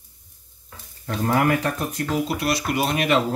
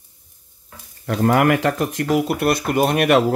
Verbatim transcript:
Tak máme takto cibulku trošku dohnedavú